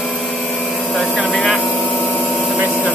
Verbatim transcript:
So it's going to be that semester.